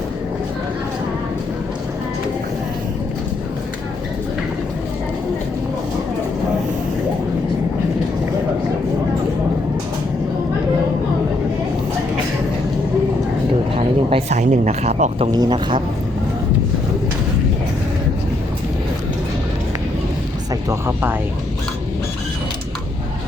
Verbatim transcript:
ดูทางยังไปสายหนึ่งนะครับออกตรงนี้นะครับใส่ตัวเข้าไป